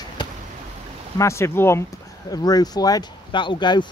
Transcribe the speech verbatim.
Massive lump of roof lead, that'll go